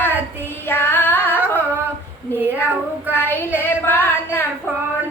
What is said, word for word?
निरहु कैले बान फोन